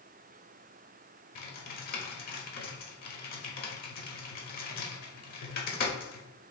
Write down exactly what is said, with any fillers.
(no speech)